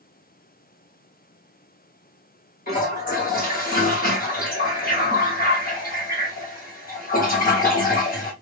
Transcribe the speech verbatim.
(no speech)